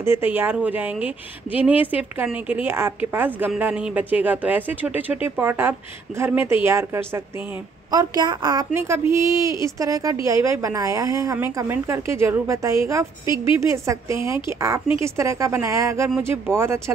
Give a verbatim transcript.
पौधे तैयार हो जाएंगे, जिन्हें शिफ्ट करने के लिए आपके पास गमला नहीं बचेगा। तो ऐसे छोटे छोटे पॉट आप घर में तैयार कर सकते हैं। और क्या आपने कभी इस तरह का डी आई वाई बनाया है? हमें कमेंट करके ज़रूर बताइएगा। पिक भी भेज सकते हैं कि आपने किस तरह का बनाया है। अगर मुझे बहुत अच्छा